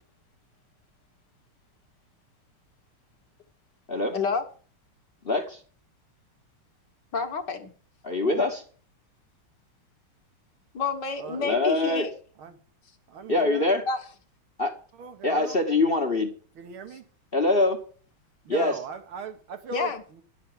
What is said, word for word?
Hello? Hello? Lex, What happened? are you with us? Well, may, Uh, maybe he. Lex. I'm, I'm Yeah, are you here. there? I, Oh, yeah, I hello? said, do you want to read? Can you hear me? Hello? Yes. No, I, I, I feel Yeah. like